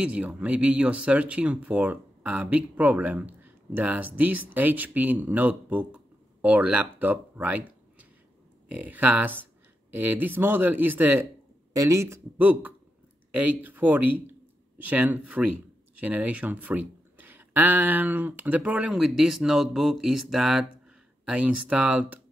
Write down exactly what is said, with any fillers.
video. Maybe you're searching for a big problem. Does this H P notebook or laptop, right, uh, has uh, this model is the EliteBook eight forty Gen three, generation three. And the problem with this notebook is that I installed